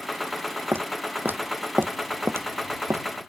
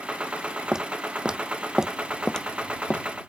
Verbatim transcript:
(no speech)